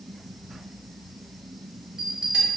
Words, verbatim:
(no speech)